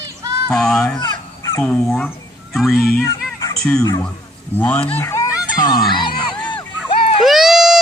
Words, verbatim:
Five, four, three, two, one, time.